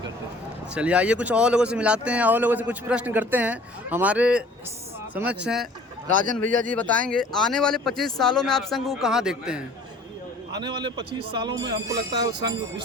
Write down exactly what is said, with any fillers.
चलिए आइए कुछ और लोगों से मिलाते हैं और लोगों से कुछ प्रश्न करते हैं। हमारे समक्ष हैं राजन भैया जी, बताएंगे आने वाले पच्चीस सालों में आप संघ को कहाँ देखते हैं? आने वाले पच्चीस सालों में हमको लगता है संघ